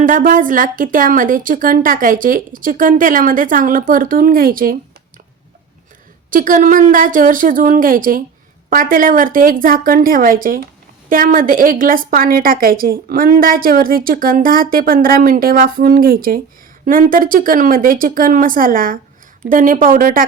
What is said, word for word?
कांदा भाजला की त्यामध्ये चिकन टाकायचे. चिकन तेलामध्ये चांगलं परतून घ्यायचे. चिकन मंद आचेवर शिजवून घ्यायचे. पातेल्यावरती एक झाकण ठेवायचे. त्यामध्ये एक ग्लास पाणी टाकायचे. मंद आचेवरती चिकन दहा ते पंधरा मिनिटे वाफवून घ्यायचे. नंतर चिकनमध्ये चिकन मसाला, धने पावडर टाक